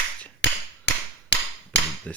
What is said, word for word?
Dесь